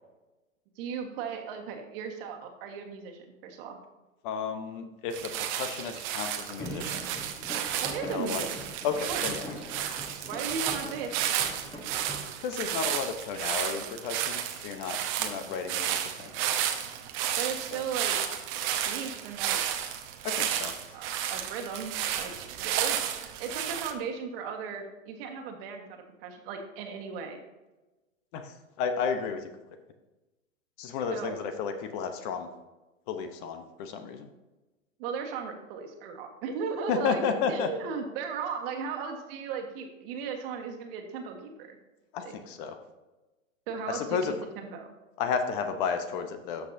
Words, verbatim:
Do you play, like, okay, yourself, are you a musician, first of all? Um, if the percussionist counts as a musician. Okay, no. Okay. Why are you on bass? Because there's not a lot of tonality in percussion, so you're not, you're not writing anything. But it's still, like, deep and, like, I think so. A rhythm. Like, it's, it's like a foundation for other, you can't have a band without a percussion, like, in any way. I, I agree with you completely. It's just one of those so, things that I feel like people have strong beliefs on for some reason. Well, their strong beliefs are wrong. Like, they're wrong. Like, how else do you like keep? You need someone who's going to be a tempo keeper. I like, think so. So how I else suppose do you keep the tempo? I have to have a bias towards it, though.